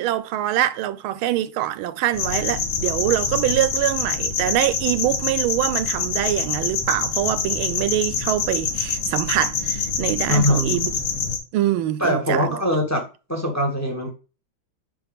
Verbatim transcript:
เราพอละเราพอแค่นี้ก่อนเราขั้นไว้แล้วเดี๋ยวเราก็ไปเลือกเรื่องใหม่แต่ได้อีบุ๊กไม่รู้ว่ามันทำได้อย่างนั้นหรือเปล่าเพราะว่าปิ๊งเองไม่ได้เข้าไปสัมผัสในด้านของอีบุ๊กอืมแต่ผมว่าเออจากประสบการณ์ตัวเองมัน